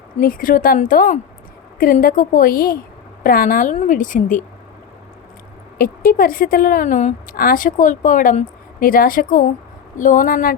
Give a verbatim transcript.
నిహృతంతో క్రిందకు పోయి ప్రాణాలను విడిచింది. ఎట్టి పరిస్థితుల్లోనూ ఆశ కోల్పోవడం నిరాశకు లోనన్న